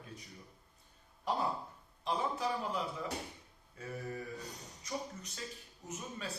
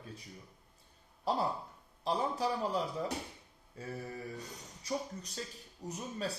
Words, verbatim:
geçiyor. Ama alan taramalarda e, çok yüksek uzun mesafe